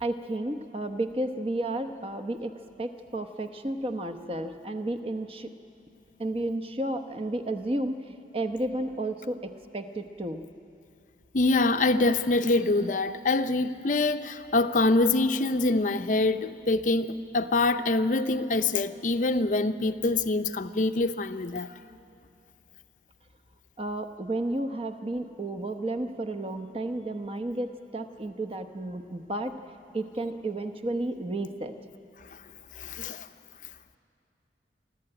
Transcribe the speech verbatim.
I think uh, because we are uh, we expect perfection from ourselves, and we ensure and we ensure and we assume everyone also expect it too. Yeah, I definitely do that. I'll replay our conversations in my head, picking apart everything I said, even when people seems completely fine with that. Uh, when you have been overwhelmed for a long time, the mind gets stuck into that mood, but it can eventually reset.